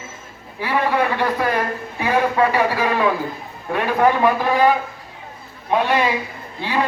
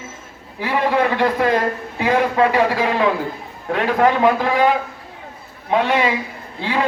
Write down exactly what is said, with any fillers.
ఈ రోజు వరకు చూస్తే టీఆర్ఎస్ పార్టీ అధికారంలో ఉంది. రెండు సార్లు మంత్రులుగా మళ్ళీ ఈ